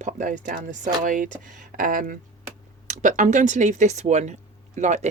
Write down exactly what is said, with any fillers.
pop those down the side. Um, but I'm going to leave this one like this.